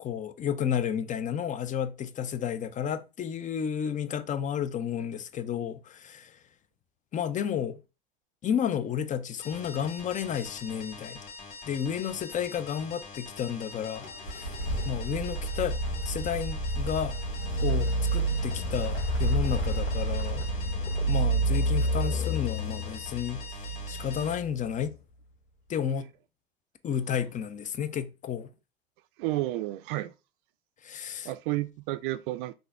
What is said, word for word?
こう良くなるみたいなのを味わってきた世代だからっていう見方もあると思うんですけど、まあでも、今の俺たちそんな頑張れないしね、みたいな。で、上の世代が頑張ってきたんだから、まあ上の来た世代がこう作ってきた世の中だから、まあ税金負担するのはまあ別に仕方ないんじゃないって思うタイプなんですね、結構。おお、はい。あ、そう言っていただけると、なん